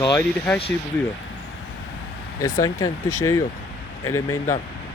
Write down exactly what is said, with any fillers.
Sahiliyle her şeyi buluyor. Esenkent'te şey yok. Ele meydan.